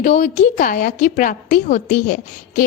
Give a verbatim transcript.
रोगी काया की प्राप्ति होती है।